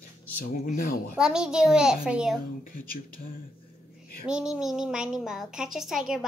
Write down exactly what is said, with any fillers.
So now what? Let me do Everybody it for you. Know, catch your time. Meeny, meeny, miny, mo. Catch a tiger by